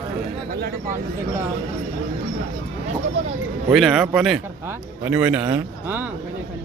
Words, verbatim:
పోయినా పని పని పోయినా